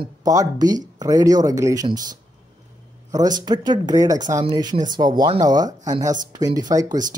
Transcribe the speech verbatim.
Part B, Radio Regulations. Restricted grade examination is for one hour and has twenty-five questions.